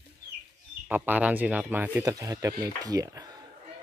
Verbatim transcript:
paparan sinar mati terhadap media.